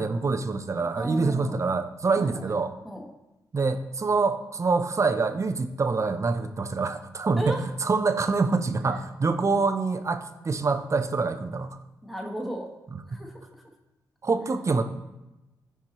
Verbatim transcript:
向こうで仕事してたから、イギリスで仕事してたから、それはいいんですけど、で、その、その夫妻が唯一行ったことがない南極行ってましたから、多分ね、そんな金持ちが旅行に飽きてしまった人らが行くんだろうと。なるほど。北極圏も